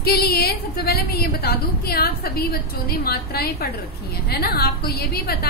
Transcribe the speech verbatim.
के लिए सबसे पहले मैं ये बता दूं कि आप सभी बच्चों ने मात्राएं पढ़ रखी हैं, है ना। आपको ये भी पता